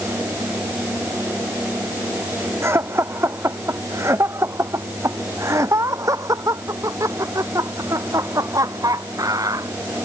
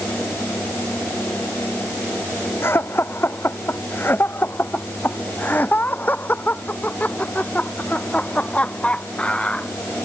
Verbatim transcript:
(no speech)